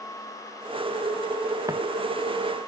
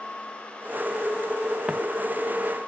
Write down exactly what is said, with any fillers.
(no speech)